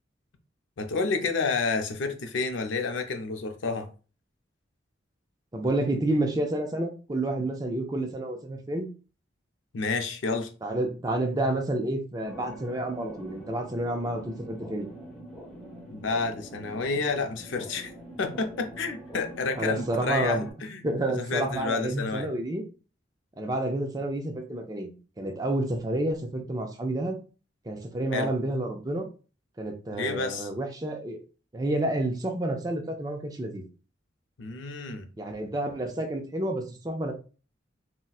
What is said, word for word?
ما تقول لي كده، سافرت فين ولا ايه الاماكن اللي زرتها؟ طب بقول لك ايه، تيجي نمشيها سنه سنه، كل واحد مثلا يقول كل سنه هو سافر فين. ماشي يلا. تعال تعال نبدا مثلا ايه، في بعد ثانويه عامه على طول. انت بعد ثانويه عامه على طول سافرت فين؟ بعد ثانوية لا ما سافرتش. انا ركنت الصراحه ريحت. ما الصراحه سافرتش بعد بعد اجازه ثانوي ثانوية. دي، انا بعد اجازه ثانوي دي سافرت مكانين. كانت اول سفريه سافرت مع اصحابي دهب. كانت سفريه ما حلو. يعلم بها الا ربنا. كانت ليه آه، بس؟ وحشه. هي لا، الصحبه نفسها اللي طلعت معاها ما كانتش لذيذه. امم. يعني الدهب نفسها كانت حلوه، بس الصحبه